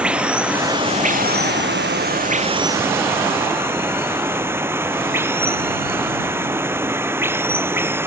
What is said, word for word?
(no speech)